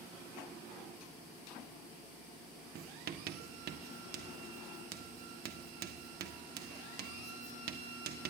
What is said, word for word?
(no speech)